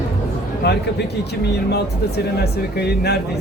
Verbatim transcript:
Harika. Peki iki bin yirmi altıda Serenay Sarıkaya'yı neredeyiz?